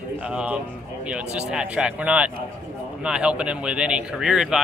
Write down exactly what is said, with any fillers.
Um, you know, it's just at track. We're not, I'm not helping him with any career advice.